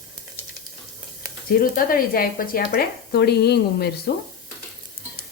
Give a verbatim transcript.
જીરું તતળી જાય પછી આપણે થોડી હિંગ ઉમેરશું.